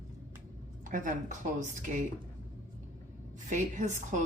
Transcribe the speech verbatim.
and then closed gate. Fate has closed